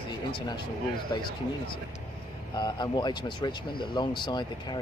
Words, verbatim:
the international rules-based community. Uh, and what H M S Richmond, alongside the carrier